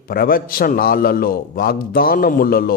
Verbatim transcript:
ప్రవచనాలలో వాగ్దానములలో